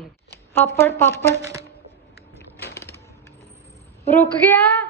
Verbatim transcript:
पापड़ पापड़ रुक गया।